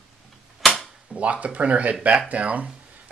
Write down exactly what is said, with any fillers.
Lock the printer head back down.